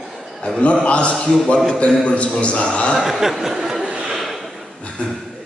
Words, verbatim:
I will not ask you what the ten principles are.